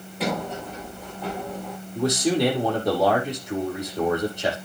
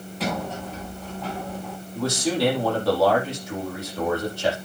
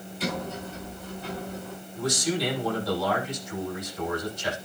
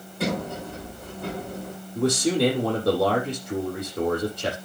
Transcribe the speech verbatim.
He was soon in one of the largest jewelry stores of Chester.